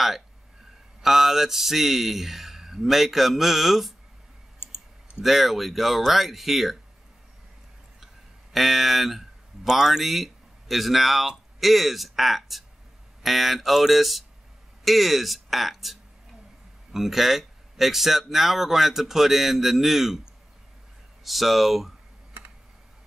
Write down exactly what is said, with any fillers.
All right. Uh, let's see. Make a move. There we go, right here. And Barney is now is at. And Otis is at. Okay? Except now we're going to have to put in the new. So